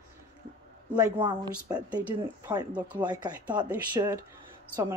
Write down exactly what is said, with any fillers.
leg warmers, but they didn't quite look like I thought they should. So I'm going